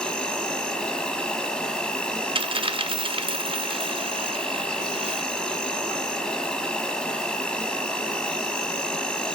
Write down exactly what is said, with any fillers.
(no speech)